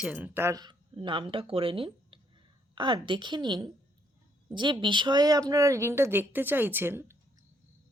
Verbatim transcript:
লিখছেন তার নামটা করে নিন আর দেখে নিন যে বিষয়ে আপনারা রিডিংটা দেখতে চাইছেন